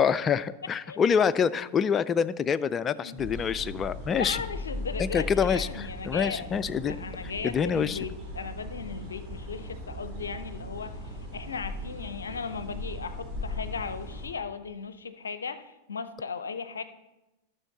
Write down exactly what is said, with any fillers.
قولي بقى كده، قولي بقى كده ان انت جايبه دهانات عشان تدهني وشك بقى، لا ماشي. انا مش انت للدرجه كده دي. ماشي. لا ماشي لا ماشي ادي- انا انا جايبه ادهني وشك. البيت، انا بدهن البيت مش وشي، بس قصدي يعني اللي هو احنا عارفين. يعني انا لما باجي احط حاجه على وشي او ادهن وشي بحاجه، ماسك او اي حاجه،